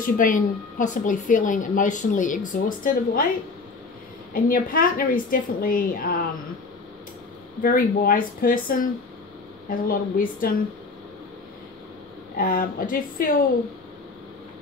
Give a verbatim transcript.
You've been possibly feeling emotionally exhausted of late, and your partner is definitely um, a very wise person, has a lot of wisdom. Uh, I do feel